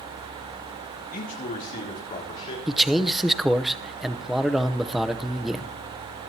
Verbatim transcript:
Each will receive its proper shape. He changed his course and plodded on methodically again.